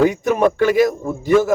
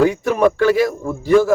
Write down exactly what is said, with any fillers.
ರೈತರ ಮಕ್ಕಳಿಗೆ ಉದ್ಯೋಗ